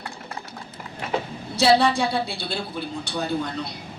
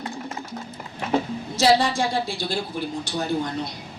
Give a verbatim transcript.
Jana atyagadde njogere ku buli muntu ali wano.